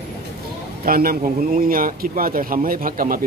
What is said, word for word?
การนำของคุณอุ้งอิงคิดว่าจะทำให้พรรคกลับมาเป็น